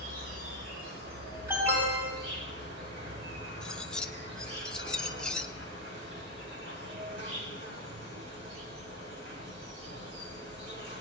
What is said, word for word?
(no speech)